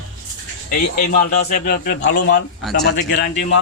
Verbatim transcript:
এই এই মালটা আছে আপনার ভালো মাল, আমাদের গ্যারান্টি মাল।